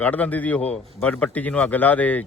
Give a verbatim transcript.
ਕੱਢ ਦਿੰਦੀ ਦੀ ਉਹ ਬੱਟੀ ਜਿਹਨੂੰ ਅੱਗ ਲਾ ਦੇ